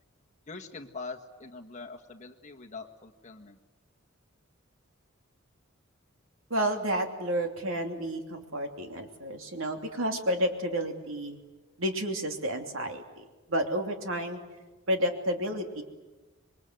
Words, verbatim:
Years can pass in a blur of stability without fulfillment. Well, that lure can be comforting at first, you know, because predictability reduces the anxiety. But over time, predictability